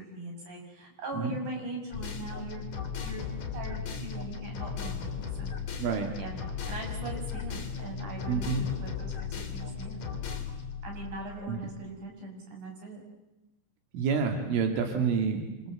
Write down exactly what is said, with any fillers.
me and say, "Oh, you're my angel, and now you're you're tired of it too, and you can't help me." So, Right. yeah, and I just let it stand, and I really Mhm. just let those types of things stand. I mean, not everyone has good intentions, and that's it. Yeah, yeah, definitely